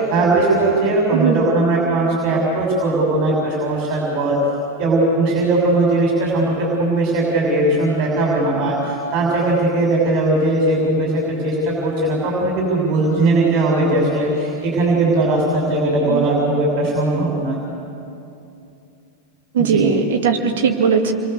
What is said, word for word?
যখন আমরা একটা মানুষকে অ্যাপ্রোচ করবো কোনো একটা সমস্যার পর এবং সে যখন ওই জিনিসটা সম্পর্কে খুব বেশি একটা রিয়েকশন দেখাবে না বা তার জায়গা থেকে দেখা যাবে যে সে খুব বেশি একটা চেষ্টা করছে না, তখন কিন্তু বুঝে নিতে হবে যে সে এখানে কিন্তু রাস্তার জায়গাটা বলার খুব একটা সম্ভব না। জি, এটা আসলে ঠিক বলেছেন।